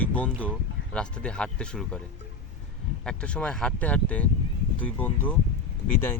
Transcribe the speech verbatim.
দুই বন্ধু রাস্তা দিয়ে হাঁটতে শুরু করে। একটা সময় হাঁটতে হাঁটতে দুই বন্ধু বিদায়